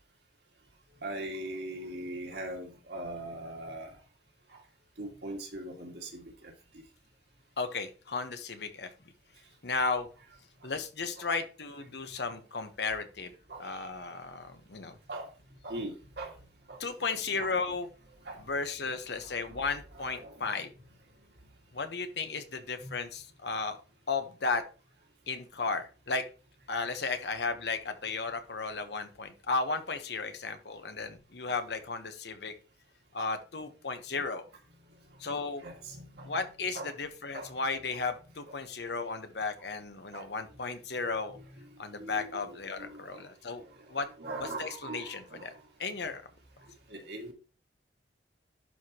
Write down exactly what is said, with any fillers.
I have uh, two point oh Honda Civic F D. Okay, Honda Civic F B. Now, let's just try to do some comparative. Uh, you know, Mm. two point oh versus let's say one point five. What do you think is the difference uh, of that in car? Like, uh, let's say I I have like a Toyota Corolla one point uh one point oh example, and then you have like Honda Civic uh two point oh. So, Yes. what is the difference? Why they have two point oh on the back and you know one point oh on the back of the Toyota Corolla? So, what what's the explanation for that? In your of course. In